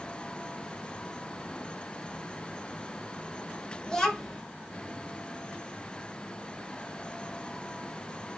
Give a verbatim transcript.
Yeah.